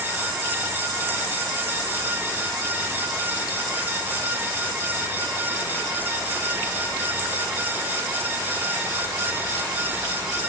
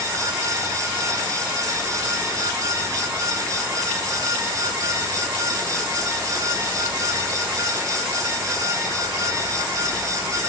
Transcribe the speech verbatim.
(no speech)